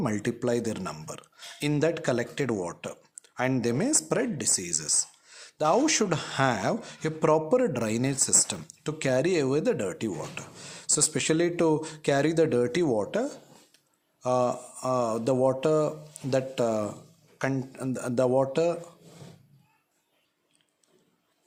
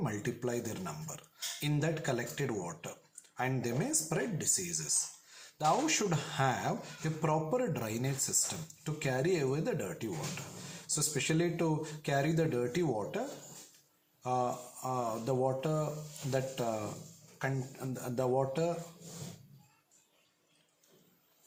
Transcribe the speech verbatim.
multiply their number in that collected water and they may spread diseases. The house should have a proper drainage system to carry away the dirty water. So especially to carry the dirty water, uh, uh, the water that uh, con the water